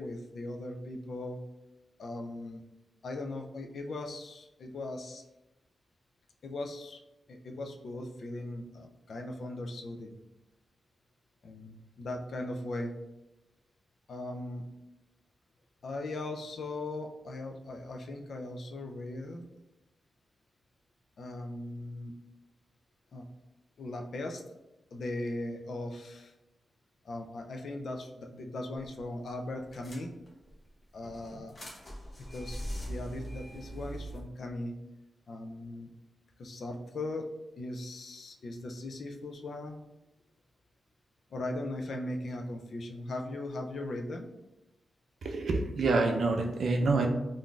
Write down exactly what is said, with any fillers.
with the other people. Um, I don't know. It, it was it was it was it, it was good feeling uh, kind of understood in, in that kind of way. Um, I also I, al- I I think I also read um, uh, La Peste the of um, I, I think that's that, that's one is from Albert Camus. Uh, because yeah, this that this one is from Camus. Um, because Sartre is is the Sisyphus one, or I don't know if I'm making a confusion. Have you have you read them? Yeah, I know it. Uh, no, I